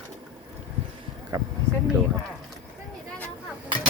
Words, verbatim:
ครับดูครับเส้นหมี่ได้แล้วค่ะ